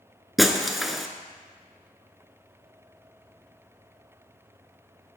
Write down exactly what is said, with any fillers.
(no speech)